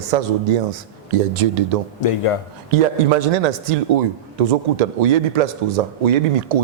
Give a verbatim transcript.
sans audience, il y a Dieu dedans. Les gars. Il y a, imaginez un style où, tu as une place, tu as une